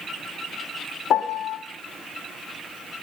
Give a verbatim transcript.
(no speech)